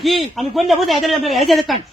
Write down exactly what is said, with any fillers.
কি আমি কোনটা বুঝে আইতাম এই যে দেখেন